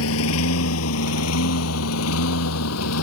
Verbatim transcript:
(no speech)